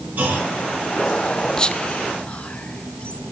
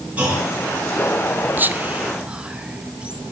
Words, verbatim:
Mars.